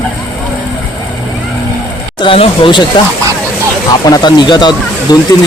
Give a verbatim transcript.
मित्रांनो बघू शकता आपण आता निघत आहोत दोन तीन